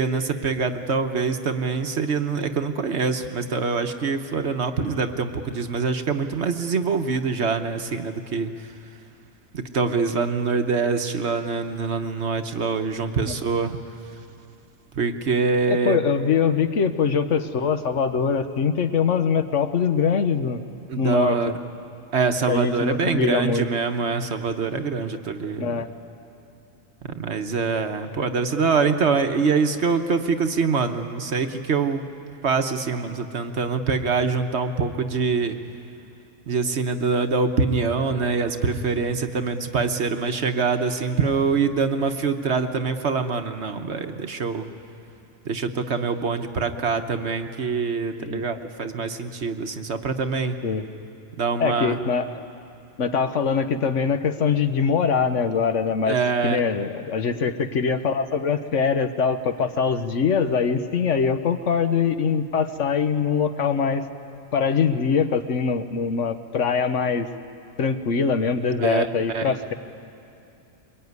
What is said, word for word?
Nessa pegada talvez também seria, no, é que eu não conheço, mas eu acho que Florianópolis deve ter um pouco disso, mas acho que é muito mais desenvolvido já, né, assim, né, do que, do que talvez lá no Nordeste, lá, né, lá no Norte, lá o João Pessoa, É, pô, porque... eu vi, eu vi que, pô, João Pessoa, Salvador, assim, tem, tem umas metrópoles grandes no, no norte, Da... É, que a gente Salvador é não se bem liga grande muito. mesmo, é, Salvador é grande, eu tô ligado. É, É, mas é, pô, deve ser da hora. Então, é- e é isso que eu, que eu fico assim, mano. Não sei o que que eu faço assim, mano. Tô tentando pegar e juntar um pouco de, de assim, né, da, da opinião, né, e as preferências também dos parceiros mais chegados, assim, pra eu ir dando uma filtrada também e falar, mano, não, velho, deixa eu, deixa eu tocar meu bonde pra cá também, que, tá ligado? Faz mais sentido, assim, só pra também sim. dar É que, uma. né, nós tava falando aqui também na questão de, de morar, né, agora, né, mas que nem É, a gente você queria falar sobre as férias, tal, para passar os dias, aí sim, aí eu concordo em, em passar em um local mais paradisíaco, assim, nu- numa praia mais tranquila mesmo, deserta, aí é, para é.